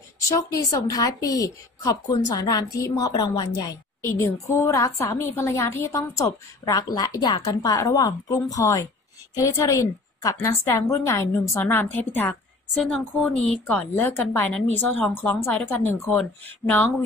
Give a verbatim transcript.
โชคดีส่งท้ายปีขอบคุณสอนรามที่มอบรางวัลใหญ่อีกหนึ่งคู่รักสามีภรรยาที่ต้องจบรักและหย่ากันไประหว่างกุ้งพลอยเกริชรินกับนักแสดงรุ่นใหญ่หนุ่มสอนรามเทพิทักษ์ซึ่งทั้งคู่นี้ก่อนเลิกกันไปนั้นมีโซ่ทองคล้องใจด้วยกันหนึ่งคนน้อง